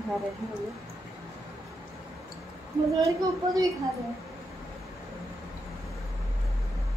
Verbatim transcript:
खा रहे हैं मगर के ऊपर भी खा रहे हैं।